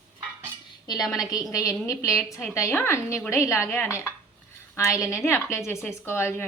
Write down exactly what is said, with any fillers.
ఇలా మనకి ఇంకా ఎన్ని ప్లేట్స్ అవుతాయో అన్నీ కూడా ఇలాగే అనే ఆయిల్ అనేది అప్లై చేసేసుకోవాలి.